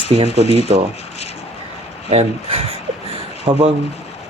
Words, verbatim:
tingnan ko dito. And habang